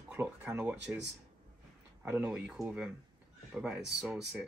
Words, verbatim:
clock kind of watches. I don't know what you call them, but that is so sick.